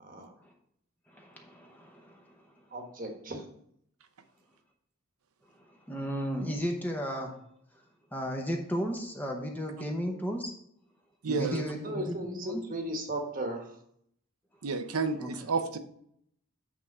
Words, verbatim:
uh, object. Mm, is it uh, uh, is it tools? Uh, video gaming tools? Yeah, video no, it's, it's a three D software. Yeah, can it's often